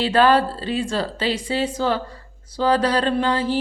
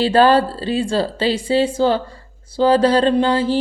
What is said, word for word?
वेदाद ridge तैसे स्व स्वधर्म ही